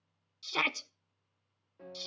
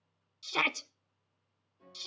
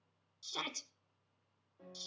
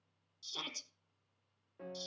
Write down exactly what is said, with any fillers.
Shut!